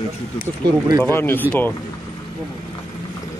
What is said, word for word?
сто рублей. Давай мне сто.